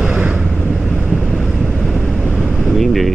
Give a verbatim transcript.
Quindi